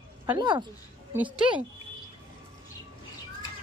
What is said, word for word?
ভালো মিষ্টি।